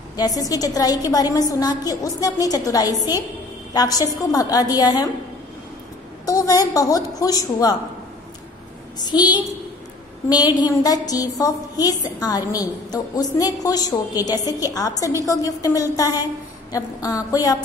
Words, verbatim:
जैसे उसकी चतुराई के बारे में सुना कि उसने अपनी चतुराई से राक्षस को भगा दिया है, तो वह बहुत खुश हुआ। He made him the chief of his army। तो उसने खुश होके, जैसे कि आप सभी को गिफ्ट मिलता है, जब आ, कोई आप